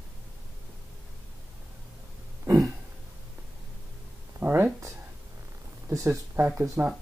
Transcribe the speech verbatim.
Alright, this is pack is not